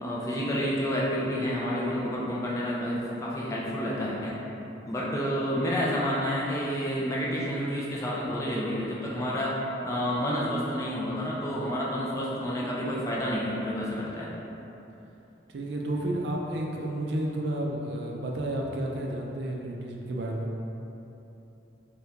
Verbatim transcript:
Physically जो activity है हमारी उनको परफ़ॉर्म करने में काफ़ काफ़ी हेल्पफुल रहता है हमें। बट मेरा ऐसा मानना है कि मेडिटेशन भी इसके साथ में बहुत ही ज़रूरी है। जब तक हमारा अ, मन स्वस्थ नहीं होगा ना, तो हमारा मन स्वस्थ होने का भी कोई फ़ायदा नहीं है, मेरे को ऐसा लगता है। ठीक है, तो फिर आप एक मुझे थोड़ा अ, बताएँ आप क्या-क्या जानते हैं मेडिटेशन के बारे में?